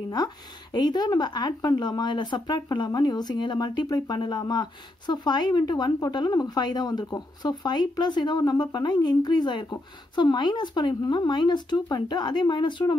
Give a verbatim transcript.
அப்படின்னா எய்தர் நம்ம ஆட் பண்ணலாமா இல்லை சப்ராக்ட் பண்ணலாமான்னு யோசிங்க, இல்லை மல்டிப்ளை பண்ணலாமா. ஸோ ஃபைவ் இன்ட்டு ஒன் போட்டாலும் நமக்கு ஃபைவ் தான் வந்திருக்கும். ஸோ ஃபைவ் ப்ளஸ் ஏதோ ஒரு நம்பர் பண்ணால் இங்கே இன்க்ரீஸ் ஆகிருக்கும். ஸோ மைனஸ் பண்ணிட்டோம்னா மைனஸ் டூ பண்ணிட்டு அதே மைனஸ் டூ நம்ம